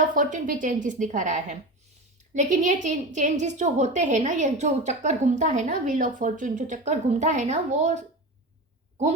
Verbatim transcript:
Fortune भी changes दिखा रहा है, लेकिन ये चेंजेस जो होते हैं ना, ये जो चक्कर घूमता है ना, व्हील ऑफ फॉर्च्यून जो चक्कर घूमता है ना, वो